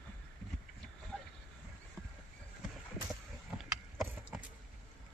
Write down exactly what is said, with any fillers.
(no speech)